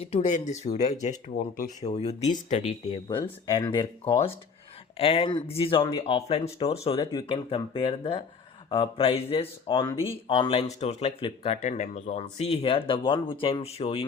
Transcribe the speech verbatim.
Today in this video I just want to show you these study tables and their cost, and this is on the offline store so that you can compare the uh, prices on the online stores like Flipkart and Amazon. See here, the one which I am showing